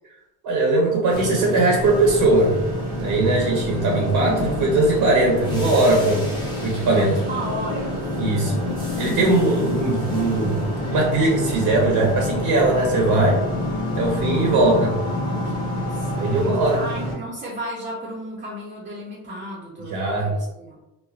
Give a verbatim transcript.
Olha, eu lembro que eu paguei sessenta reais por pessoa. Aí, né, a gente tava em quatro, foi duzentos e quarenta, uma hora com o equipamento. Uma hora. Isso. Ele tem um, um, um, uma trilha que se fizeram já pra seguir ela, né? Você vai até o fim e volta. Aí deu uma hora. Ah, então você vai já por um caminho delimitado. Do... Já.